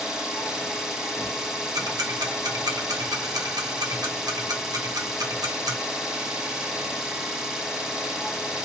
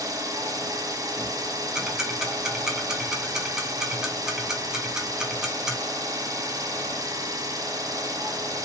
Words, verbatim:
(no speech)